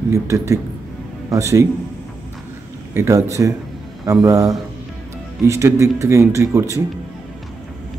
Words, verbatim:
লিফটের ঠিক পাশেই। এটা হচ্ছে আমরা ইস্টের দিক থেকে এন্ট্রি করছি।